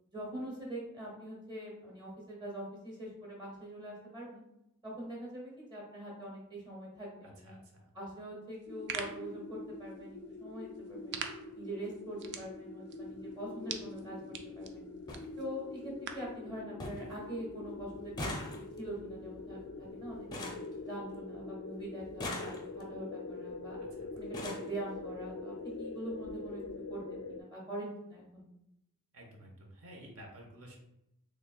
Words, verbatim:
যখন হচ্ছে দেখ আপনি হচ্ছে মানে অফিসের কাজ অফিসেই শেষ করে বাসায় চলে আসতে পারবেন, তখন দেখা যাবে কি যে আপনার হাতে অনেকটাই সময় থাকবে। আচ্ছা, আপনি আচ্ছা। বাসায় হচ্ছে একটু গল্পগুজব করতে পারবেন, একটু সময় দিতে পারবেন, নিজে রেস্ট করতে পারবেন, হয়তোবা নিজের পছন্দের কোনো কাজ করতে পারবেন। তো এক্ষেত্রে কি আপনি ধরেন আপনার আগে কোনো পছন্দের কাজ ছিল কিনা? যেমন থা থাকে না অনেকের গান শোনা বা মুভি দেখা বা হাঁটাহুটা করা বা আচ্ছা, আচ্ছা। অনেকের থাকে ব্যায়াম করা। তো আপনি কি এগুলোর মধ্যে কোনো কিছু করতেন কিনা বা করেন কিনা এখন? একদম, একদম। হ্যাঁ, এই ব্যাপারগুলো স